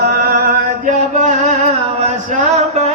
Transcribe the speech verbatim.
Ajaba wa